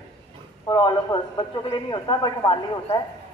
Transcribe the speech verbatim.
For all of us, बच्चों के लिए नहीं होता बट हमारे लिए होता है।